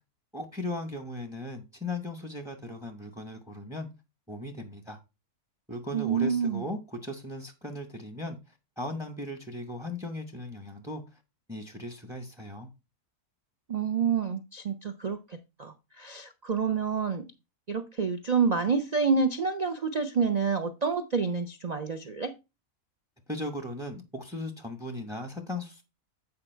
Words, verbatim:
꼭 필요한 경우에는 친환경 소재가 들어간 물건을 고르면 도움이 됩니다. 물건을 오래 음, 쓰고 고쳐 쓰는 습관을 들이면 자원 낭비를 줄이고 환경에 주는 영향도 많이 줄일 수가 있어요. 음, 진짜 그렇겠다. 그러면 이렇게 요즘 많이 쓰이는 친환경 소재 중에는 어떤 것들이 있는지 좀 알려줄래? 대표적으로는 옥수수 전분이나 사탕수수